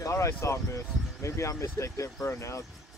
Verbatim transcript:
Thought I saw a moose. Maybe I'm mistaken for an elk.